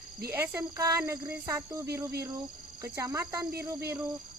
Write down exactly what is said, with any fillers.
di S M K Negeri satu Biru-Biru, Kecamatan Biru-Biru,